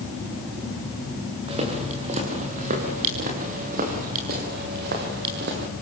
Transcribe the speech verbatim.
(no speech)